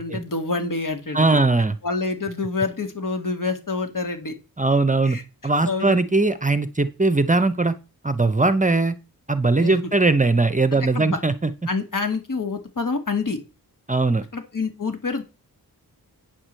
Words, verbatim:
అంటే దువ్వండి అంటాడండి. హ్మ్. వాళ్ళేంటో దువ్వారు తీసుకొని ఓ దువ్వేస్తా ఉంటారండి. అవునవును. అవును. వాస్తవానికి ఆయన చెప్పే విధానం కూడా ఆ! దవ్వండే ఆ! భలే హ్మ్. చెప్తాడండి ఆయన. ఏదో అంటే ఇక్కడ బ నిజంగా అన్ ఆయనకి ఊత పదం అండి. అవును. అక్కడ ఈయన ఊరి పేరు